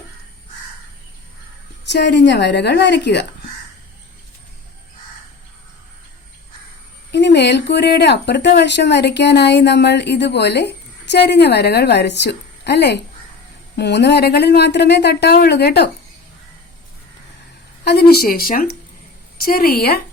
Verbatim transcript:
ചരിഞ്ഞ വരകൾ വരയ്ക്കുക. ഇനി മേൽക്കൂരയുടെ അപ്പുറത്തെ വശം വരയ്ക്കാനായി നമ്മൾ ഇതുപോലെ ചരിഞ്ഞ വരകൾ വരച്ചു അല്ലേ? മൂന്ന് വരകളിൽ മാത്രമേ തട്ടാവുള്ളൂ കേട്ടോ. അതിനുശേഷം ചെറിയ